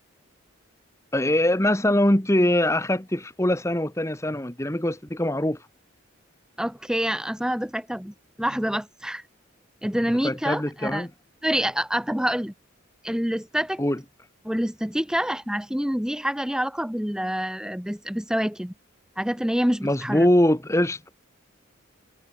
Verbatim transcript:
إيه مثلا لو انت اخدت في اولى ثانوي وثانيه ثانوي الديناميكا والاستاتيكا معروفه. اوكي اصل انا دفعة تابلت، لحظة بس. دفعه الديناميكا تابلت آه... كمان. سوري. آه... آه... طب هقول لك. الاستاتيك قول. والاستاتيكا احنا عارفين ان دي حاجة ليها علاقة بال... بالس... بالسواكن، حاجات اللي هي مش بتتحرك. مظبوط قشطه.